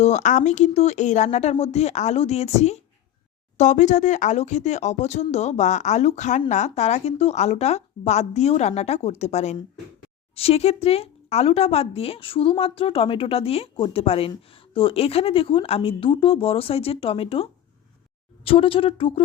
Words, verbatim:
তো আমি কিন্তু এই রান্নাটার মধ্যে আলু দিয়েছি। তবে যাদের আলু খেতে অপছন্দ বা আলু খান না তারা কিন্তু আলুটা বাদ দিয়েও রান্নাটা করতে পারেন। সেক্ষেত্রে আলুটা বাদ দিয়ে শুধুমাত্র টমেটোটা দিয়ে করতে পারেন। তো এখানে দেখুন আমি দুটো বড় সাইজের টমেটো ছোট ছোট টুকরো